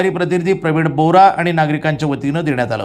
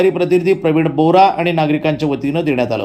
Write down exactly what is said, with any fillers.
प्रतिनिधी प्रवीण बोरा आणि नागरिकांच्या वतीनं देण्यात आलं।